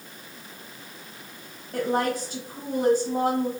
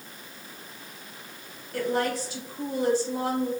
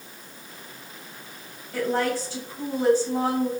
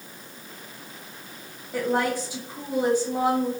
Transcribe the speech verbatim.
It likes to cool its long